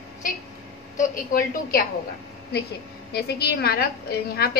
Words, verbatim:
ठीक। तो equal to क्या होगा, देखिए जैसे कि हमारा यहाँ पे